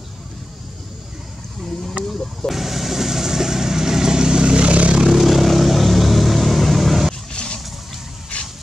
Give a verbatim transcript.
Hmm, betul.